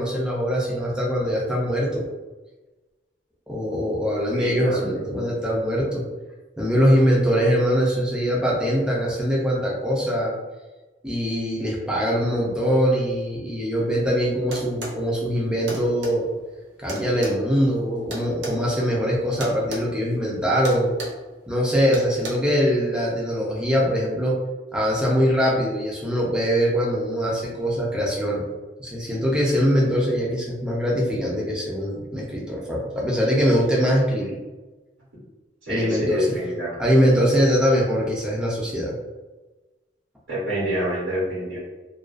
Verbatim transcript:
no hacer la obra sino hasta cuando ya está muerto. O, o hablan de ellos cuando están muertos. También los inventores, hermano, eso enseguida patentan, hacen de cuantas cosas y les pagan un montón y, y ellos ven también cómo, su, cómo sus inventos cambian el mundo, cómo, cómo hacen mejores cosas a partir de lo que ellos inventaron. No sé, o sea, siento que la tecnología, por ejemplo, avanza muy rápido y eso uno lo puede ver cuando uno hace cosas, creación. O sea, siento que ser un inventor sería quizás más gratificante que ser un, un escritor, a pesar de que me guste más escribir. Sí, el inventor, sí, sí, claro. Al inventor se le trata mejor quizás en la sociedad. Definitivamente, definitivamente.